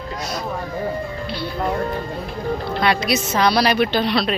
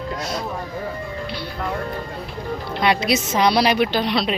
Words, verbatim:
ಹಾಕಿ ಸಾಮಾನು ಆಗಿಬಿಟ್ಟು ನೋಡ್ರಿ.